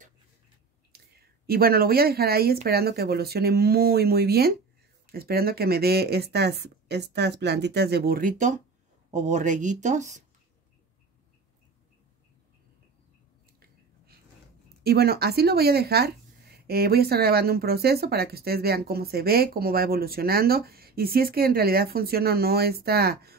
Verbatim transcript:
Y bueno, lo voy a dejar ahí esperando que evolucione muy, muy bien. Esperando que me dé estas, estas plantitas de burrito o borreguitos. Y bueno, así lo voy a dejar. Eh, voy a estar grabando un proceso para que ustedes vean cómo se ve, cómo va evolucionando. Y si es que en realidad funciona o no esta